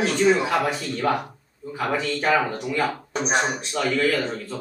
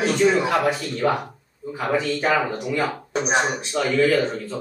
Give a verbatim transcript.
你就用卡巴替尼吧，用卡巴替尼加上我的中药，这么吃吃到一个月的时候，你做。